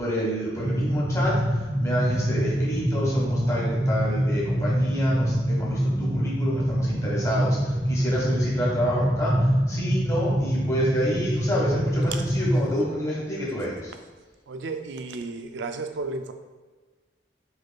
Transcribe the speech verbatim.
por el, por el mismo chat me han este, escrito, somos tal, tal de compañía, nos, hemos visto tu currículum, estamos interesados, quisieras solicitar trabajo acá, sí, no, y pues de ahí, tú sabes, es mucho más sencillo cuando te buscan en ti que tú eres. Oye, y gracias por la información.